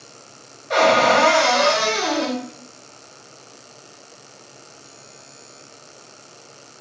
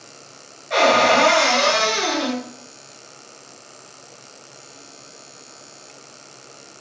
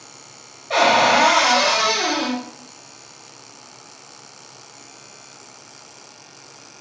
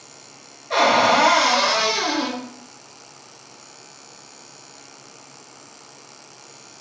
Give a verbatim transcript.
(no speech)